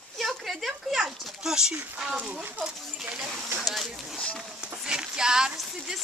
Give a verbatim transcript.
Eu credeam că e altceva. Da, și... Am mult populiile alea pe care zic chiar se